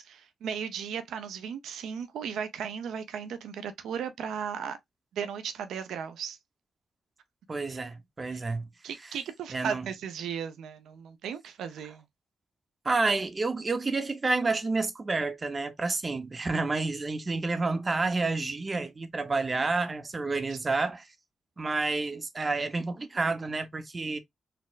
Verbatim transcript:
Meio-dia tá nos vinte e cinco e vai caindo, vai caindo a temperatura para de noite tá dez graus. Pois é, pois é. O que, que que tu É, faz não. nesses dias, né? Não, não tem o que fazer. Ai, eu, eu queria ficar embaixo das minhas cobertas, né? Para sempre, né? Mas a gente tem que levantar, reagir aí, trabalhar, se organizar. Mas ah, é bem complicado, né? Porque